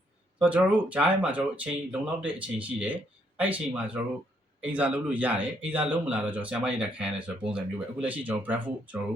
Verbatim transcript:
ဆိုတော့ကျွန်တော်တို့ဂျားထဲမှာကျွန်တော်တို့အချိန်လုံလောက်တဲ့အချိန်ရှိတယ်အဲ့အချိန်မှာကျွန်တော်တို့အိမ်စာလုပ်လို့ရတယ်အိမ်စာလုံးမလာတော့ကျွန်တော်ဆရာမရတာခံရတယ်ဆိုတဲ့ပုံစံမျိုးပဲအခုလက်ရှိကျွန်တော် Bradford ကျွန်တော်